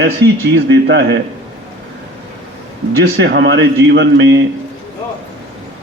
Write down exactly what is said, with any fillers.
ऐसी चीज देता है जिससे हमारे जीवन में